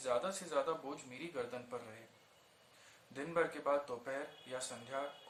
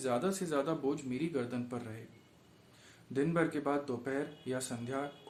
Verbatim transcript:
ज्यादा से ज्यादा बोझ मेरी गर्दन पर रहे। दिन भर के बाद दोपहर या संध्या